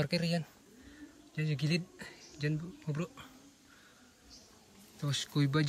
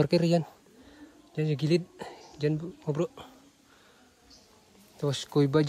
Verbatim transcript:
kiri kan, jangan gilid, jangan ngobrol. Terus koi baju